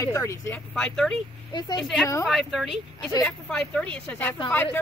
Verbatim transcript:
five thirty. Is it after five thirty? Is it after five thirty? Is it after five thirty? It says after five thirty.